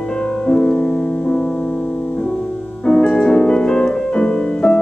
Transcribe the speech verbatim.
(no speech)